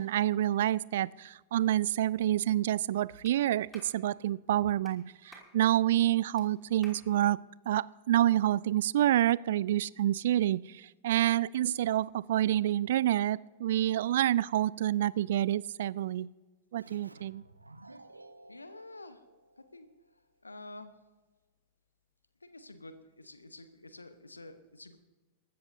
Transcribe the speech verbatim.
I realized that online safety isn't just about fear, it's about empowerment. Knowing how things work, uh, knowing how things work, reduce anxiety. And instead of avoiding the internet, we learn how to navigate it safely. What do you think? Yeah, I think uh, I think it's a good it's it's a it's a it's a it's a